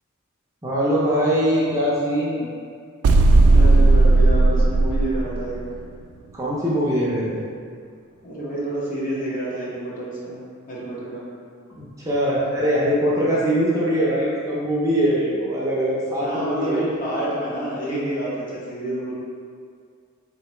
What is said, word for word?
Hello भाई, क्या scene. मैं चल रहा है अभी यार, बस मूवी देख रहा था एक। कौन सी मूवी देख रहे थे? अरे भाई, थोड़ा सीरीज देख रहा था हैरी पॉटर्स का। हैरी पॉटर का। अच्छा। अरे हैरी पॉटर का सीरीज थोड़ी है भाई, उसका मूवी है अभी, वो अलग अलग सात हाँ, मूवी मतलब है। वो पार्ट में ना, एक एक आता। अच्छा, सीरीज वो।